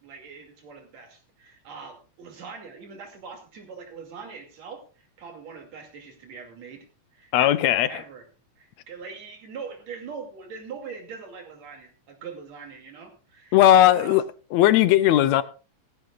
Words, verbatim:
Like it, it's one of the best. Uh, lasagna, even that's the Boston too, but like lasagna itself, probably one of the best dishes to be ever made. Okay. Ever. Like you know, there's no, there's nobody that doesn't like lasagna. A good lasagna, you know. Well, uh, where do you get your lasagna?